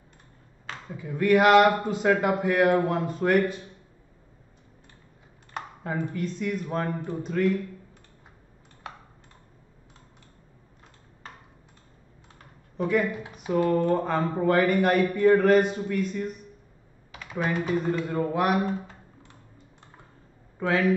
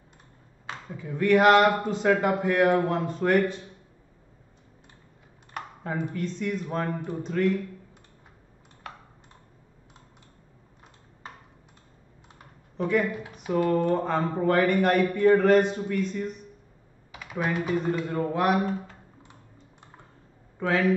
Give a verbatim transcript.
Okay, we have to set up here one switch and P Cs one, two, three. Okay, so I'm providing I P address to P Cs twenty dot zero dot zero one, twenty